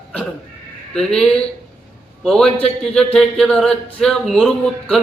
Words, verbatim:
त्यांनी पवनचक्कीच्या ठेकेदाराच्या मुरुम उत्खनन